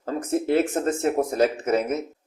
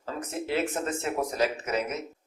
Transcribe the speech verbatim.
हम किसी एक सदस्य को सिलेक्ट करेंगे